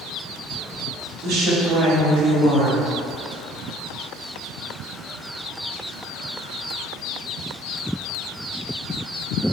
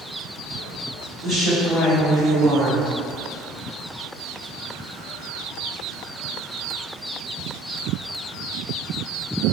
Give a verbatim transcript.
The ship rang with the alarm.